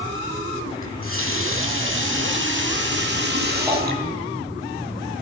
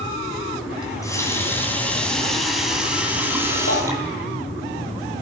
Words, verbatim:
(no speech)